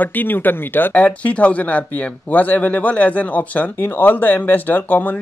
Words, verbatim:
thirty newton meter at three thousand R P M was available as an option in all the Ambassador commonly